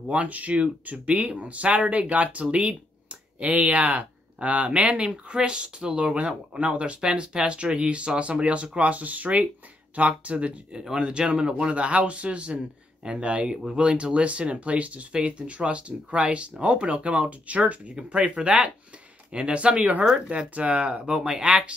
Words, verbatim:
wants you to be. On Saturday, got to lead a uh, uh, man named Chris to the Lord. Went out, went out with our Spanish pastor. He saw somebody else across the street, talked to the one of the gentlemen at one of the houses, and and uh, he was willing to listen and placed his faith and trust in Christ. I'm hoping he'll come out to church, but you can pray for that. And uh, some of you heard that uh, about my accent.